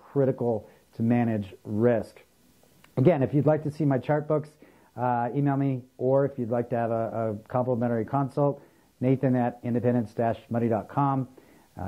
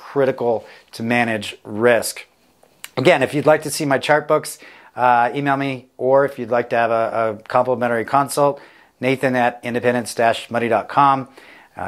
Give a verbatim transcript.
critical to manage risk. Again, if you'd like to see my chart books, uh, email me, or if you'd like to have a, a complimentary consult, Nathan at independence dash money dot com.